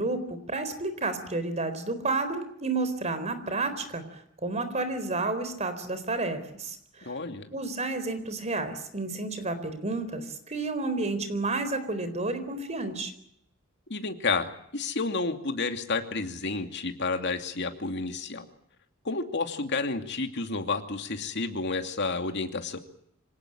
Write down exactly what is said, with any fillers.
grupo para explicar as prioridades do quadro e mostrar na prática como atualizar o status das tarefas. Olha, Usar exemplos reais e incentivar perguntas cria um ambiente mais acolhedor e confiante. e vem cá, e se eu não puder estar presente para dar esse apoio inicial? Como posso garantir que os novatos recebam essa orientação?